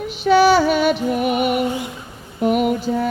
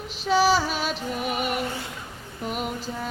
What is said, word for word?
shadow, oh,